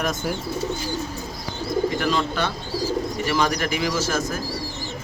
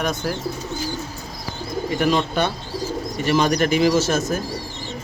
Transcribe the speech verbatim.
আছে, এটা নটটা, এই যে মাদিটা ডিমে বসে আছে।